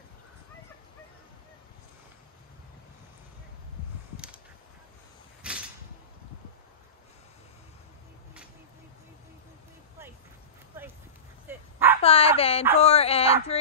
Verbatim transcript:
Five and four and three.